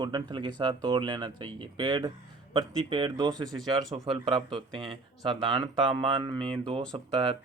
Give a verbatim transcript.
को डंठल के साथ तोड़ लेना चाहिए। पेड़ प्रति पेड़ दो से चार सौ फल प्राप्त होते हैं। साधारण तापमान में दो सप्ताह